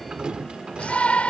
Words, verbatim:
(no speech)